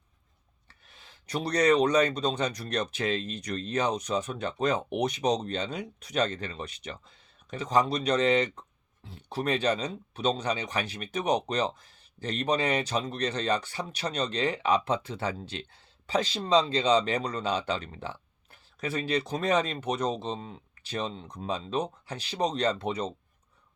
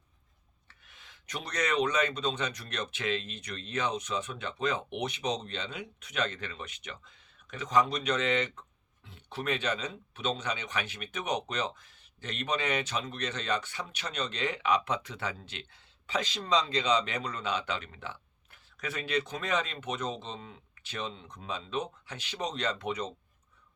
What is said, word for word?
중국의 온라인 부동산 중개업체 이주 이하우스와 손잡고요. 오십억 위안을 투자하게 되는 것이죠. 그래서 광군절에 구매자는 부동산에 관심이 뜨거웠고요. 이번에 전국에서 약 삼천여 개의 아파트 단지 팔십만 개가 매물로 나왔다 그럽니다. 그래서 이제 구매 할인 보조금 지원금만도 한 십억 위안 보조